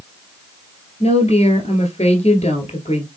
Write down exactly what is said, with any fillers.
No, dear, I'm afraid you don't, agreed